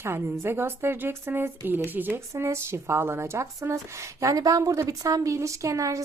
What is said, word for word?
kendinize göstereceksiniz, iyileşeceksiniz, şifalanacaksınız. Yani ben burada biten bir ilişki enerjisi